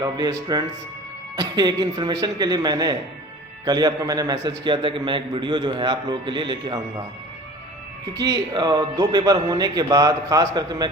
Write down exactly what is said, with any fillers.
lovely students, एक information के लिए मैंने कल ही आपको मैंने मैसेज किया था कि मैं एक वीडियो जो है आप लोगों के लिए लेके आऊँगा, क्योंकि दो पेपर होने के बाद खास करके मैं